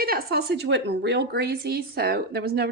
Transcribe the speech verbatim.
That sausage wasn't real greasy, so there was no